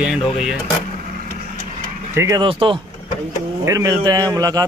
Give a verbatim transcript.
And हो गई है। ठीक है दोस्तों, फिर मिलते हैं, मुलाकात